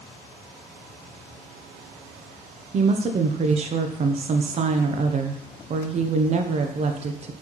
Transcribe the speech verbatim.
He must have been pretty sure from some sign or other, or he would never have left it to